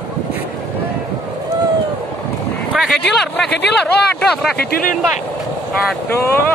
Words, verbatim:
Tragedi lor, tragedi lor. Oh, aduh, tragedi lintai. Aduh.